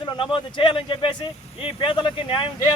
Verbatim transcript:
నమోదు చేయాలని చెప్పేసి ఈ పేదలకి న్యాయం చేయాలి.